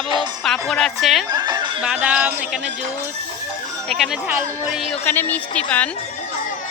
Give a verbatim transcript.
পাপড় আছে, বাদাম, এখানে জুস, এখানে ঝালমুড়ি, ওখানে মিষ্টি পান।